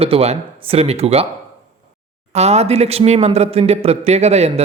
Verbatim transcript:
പ്പെടുത്തുവാൻ ശ്രമിക്കുക. ആദിലക്ഷ്മി മന്ത്രത്തിൻ്റെ പ്രത്യേകത എന്ത്?